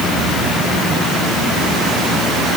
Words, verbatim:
(no speech)